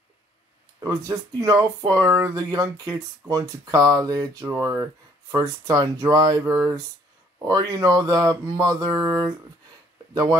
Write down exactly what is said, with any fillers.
it was just, you know, for the young kids going to college or first-time drivers or, you know, the mother that wants